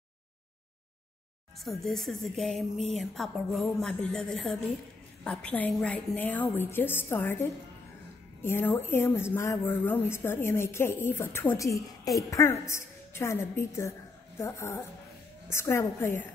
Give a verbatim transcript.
So this is the game me and Papa Roll, my beloved hubby, are playing right now. We just started. N O M is my word. Romy spelled M A K E for twenty-eight parents trying to beat the, the uh, Scrabble player.